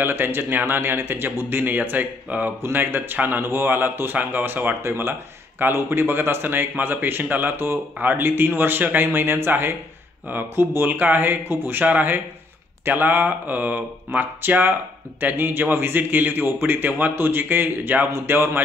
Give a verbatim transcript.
त्यांच्या ज्ञानाने आणि त्यांच्या बुद्धीने याचा एक पुन्हा एकदा छान अनुभव आला, तो सांगावा असं वाटतोय मला. काल ओपीडी बघत असताना एक माझा पेशंट आला, तो हार्डली तीन वर्ष काही महिन्यांचा आहे, खूप बोलका आहे, खूप हुशार आहे. त्याला मागच्या त्यांनी जेव्हा व्हिजिट केली होती ओपीडी तेव्हा तो जे काही ज्या मुद्द्यावर